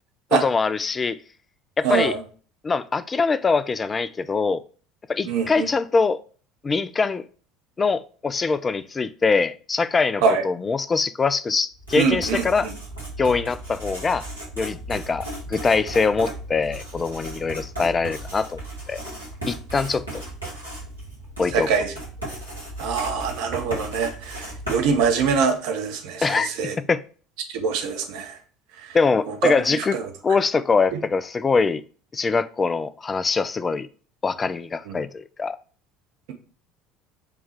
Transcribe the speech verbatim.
こともあるし、やっぱり、あまあ、諦めたわけじゃないけど、やっぱうん。一回ちゃんと民間のお仕事について、社会のことをはい。もう少し詳しくし経うん。うん。験してから、教員になった方が、よりなんか具体性を持って子供にいろいろ伝えられるかなと思って、一旦ちょっと置いておこう。社会人。ああ、なるほどね。より真面目な、あれですね。先生、志望者ですね。でも、だから奥が深いことね。塾講師とかをやったからすごい、中学校の話はすごい分かりみが深いというか、